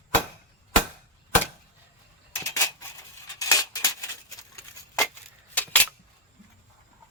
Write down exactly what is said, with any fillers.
(no speech)